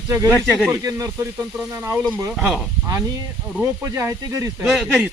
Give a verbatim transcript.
nursery तंत्रज्ञान अवलंब आणि रोप जे आहे ते घरीच घरीच